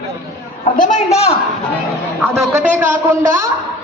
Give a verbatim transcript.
అర్థమైందా? అదొక్కటే కాకుండా